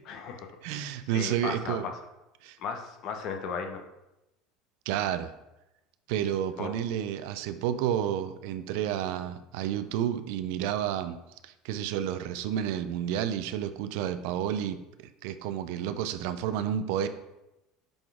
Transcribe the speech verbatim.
No Sí, sé, es pasa, como, pasa. Más, más en este país, ¿no? claro. Pero Como, ponele, hace poco entré a, a YouTube y miraba, qué sé yo, los resúmenes del Mundial y yo lo escucho a De Paoli, que es como que el loco se transforma en un poeta.